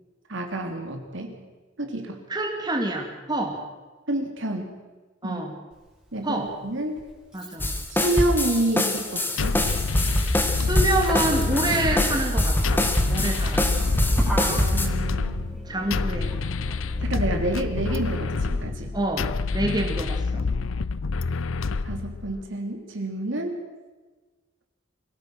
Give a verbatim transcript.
작아 아니면 어때? 크기가? 큰 편이야. 커. 큰 편. 어. 네 커. 번째는 맞아. 수명이 어떻게? 수명은 오래 사는 것 같아. 오래 살아. 아, 장기에. 잠깐 내가 네 개, 네 개 물어봤지 지금까지. 어, 네 개 물어봤어. 다섯 번째 질문은